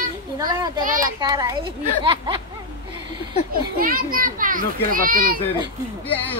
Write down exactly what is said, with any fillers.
Y no vayan a tener la cara ahí. No quiere pastel en serio. Bien.